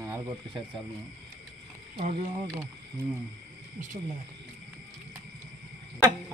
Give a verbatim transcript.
आलगोट के साथ चालू है आगे आगे मिस्टर ब्लैक